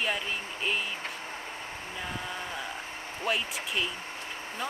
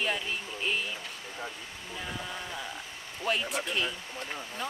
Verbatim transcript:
hearing aid na white cane. No?